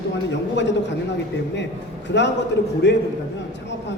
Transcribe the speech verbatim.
동안에 연구 과제도 가능하기 때문에 그러한 것들을 고려해 본다면 창업하는